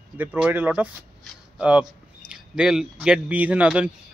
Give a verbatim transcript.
They provide a lot of uh, they'll get bees and other